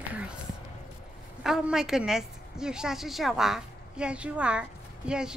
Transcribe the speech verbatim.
Oh my goodness. You're such a show off. Yes, you are. Yes, you